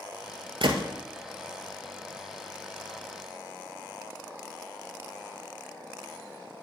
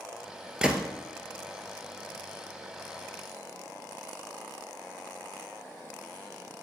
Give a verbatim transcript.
(no speech)